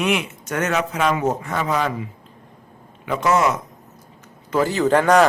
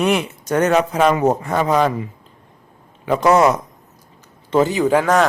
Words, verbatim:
นี้จะได้รับพลังบวก ห้าพัน แล้วก็ตัวที่อยู่ด้านหน้า